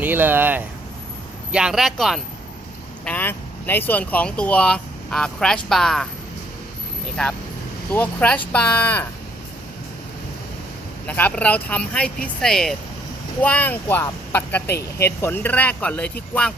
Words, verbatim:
นี่เลยอย่างแรกก่อนนะในส่วนของตัวอ่า crash bar นี่ครับตัว crash bar นะครับเราทำให้พิเศษกว้างกว่าปกติเหตุผลแรกก่อนเลยที่กว้าง